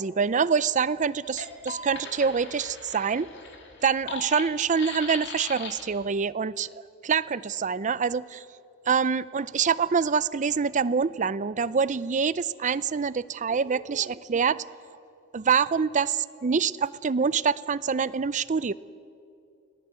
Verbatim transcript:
Ne, wo ich sagen könnte, das, das könnte theoretisch sein, dann und schon, schon haben wir eine Verschwörungstheorie und klar könnte es sein, ne? Also ähm, und ich habe auch mal sowas gelesen mit der Mondlandung, da wurde jedes einzelne Detail wirklich erklärt, warum das nicht auf dem Mond stattfand, sondern in einem Studio.